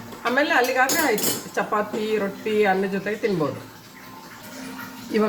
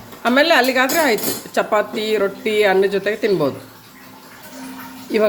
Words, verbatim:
ಆಮೇಲೆ ಅಲ್ಲಿಗಾದರೆ ಆಯಿತು, ಚಪಾತಿ ರೊಟ್ಟಿ ಅನ್ನ ಜೊತೆಗೆ ತಿನ್ಬೋದು. ಇವಾಗ